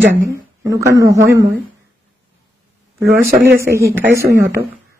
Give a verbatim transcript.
জানে এনেকুৱা নহয় মই ল'ৰা ছোৱালী আছে শিকাইছো সিহঁতক